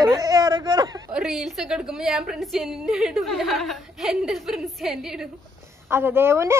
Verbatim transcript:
Reels ഒക്കെ എടുക്കുമ്പോ ഞാൻ പ്രിൻസ് എന്റെ ഇടും, എന്റെ പ്രിൻസ് എന്റെ ഇടും. അതെ, ദേവുന്റെ